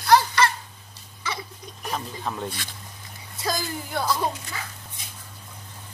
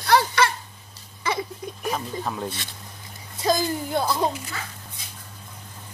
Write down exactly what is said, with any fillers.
ทำทำเลยชื่อ